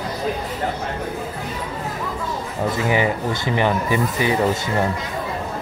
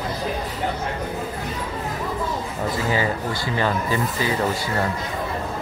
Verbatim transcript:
나중에 오시면 댐스힐에 오시면